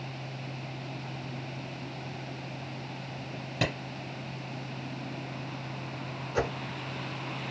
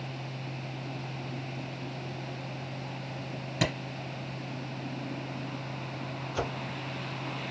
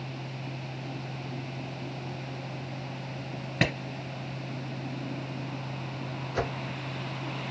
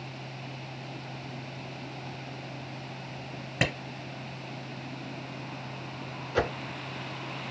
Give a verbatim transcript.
(no speech)